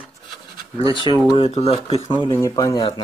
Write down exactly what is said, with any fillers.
Для чего ее туда впихнули, непонятно.